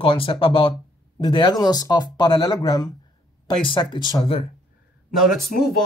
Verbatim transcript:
concept about the diagonals of parallelogram bisect each other. Now let's move on